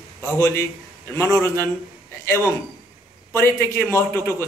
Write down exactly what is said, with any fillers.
भौगोलिक मनोरञ्जन एवं पर्यटकीय महत्त्वको